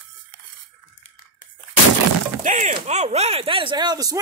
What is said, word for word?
Damn, all right, that is a hell of a swing.